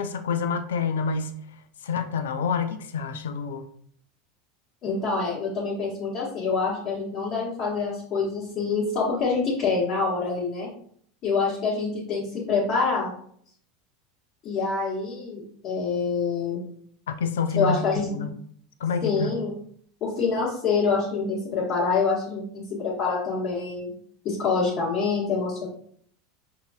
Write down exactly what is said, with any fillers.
essa coisa materna, mas será que tá na hora? O que que você acha, Lu? Então, é, eu também penso muito assim. Eu acho que a gente não deve fazer as coisas assim só porque a gente quer na hora ali, né? Eu acho que a gente tem que se preparar. E aí, é, A questão eu acho que a gente, financeira. Como é que tá? sim, o financeiro, eu acho que a gente tem que se preparar. Eu acho que a gente tem que se preparar também psicologicamente, emocionalmente.